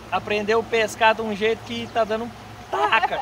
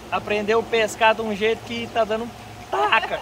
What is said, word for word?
aprendeu a pescar de um jeito que tá dando taca.